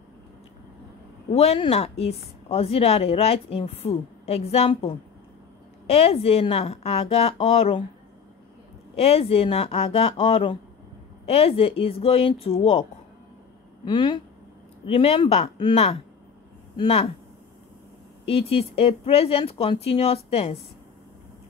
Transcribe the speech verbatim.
When na is auxiliary, write in full. Example: Eze na-aga ọrụ. Eze na-aga ọrụ. Eze is going to work. Hmm? Remember, na, na. It is a present continuous tense.